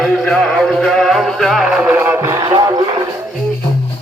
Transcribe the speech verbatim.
जाओ जाओ जाओ